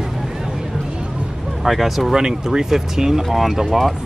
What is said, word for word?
All right, guys, so we're running three fifteen on the lot.